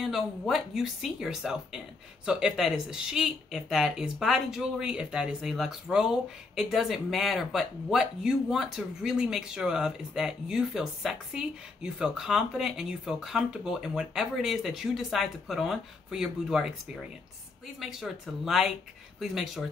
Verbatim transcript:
on what you see yourself in. So if that is a sheet, if that is body jewelry, if that is a luxe robe, it doesn't matter. But what you want to really make sure of is that you feel sexy, you feel confident, and you feel comfortable in whatever it is that you decide to put on for your boudoir experience. Please make sure to like, please make sure